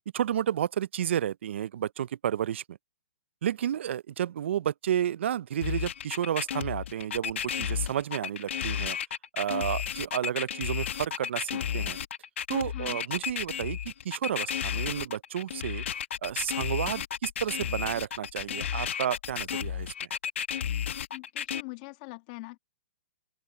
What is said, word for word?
ये छोटे-मोटे बहुत सारी चीज़ें रहती हैं एक बच्चों की परवरिश में। लेकिन अ, जब वो बच्चे ना धीरे-धीरे जब किशोर अवस्था में आते हैं, जब उनको चीज़ें समझ में आने लगती हैं अ, कि अलग-अलग चीज़ों में फ़र्क करना सीखते हैं। तो हुँ। अ, मुझे ये बताइए कि किशोर अवस्था में इन बच्चों से अ, संवाद किस तरह से बनाए रखना चाहिए? आपका क्या नज़रिया है इसमें? देखिए, मुझे ऐसा लगता है ना